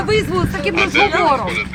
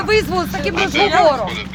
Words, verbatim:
Визвали з таким розговором.